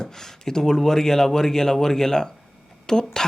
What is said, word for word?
इथं बोल वर गेला वर गेला वर गेला तो था